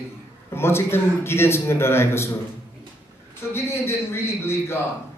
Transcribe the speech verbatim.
म चाहिँ एकदम गिडियनसँग डराएको छु. So Gideon didn't really believe God.